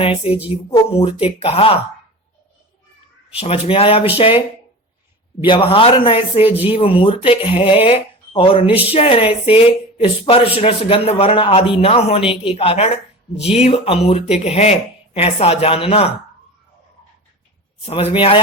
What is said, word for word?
ऐसे जीव को मूर्ति कहा। समझ में आया विषय? व्यवहार नय से जीव मूर्तिक है और निश्चय नय से स्पर्श रस गंध वर्ण आदि ना होने के कारण जीव अमूर्तिक है, ऐसा जानना। समझ में आया?